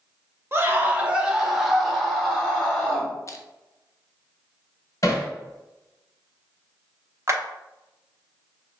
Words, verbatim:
(no speech)